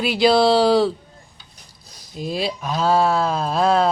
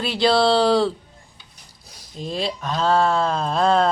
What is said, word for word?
ત્રીજો એ હા